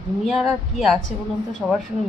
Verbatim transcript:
দুনিয়ার আর কি আছে বলুন তো, সবার সঙ্গে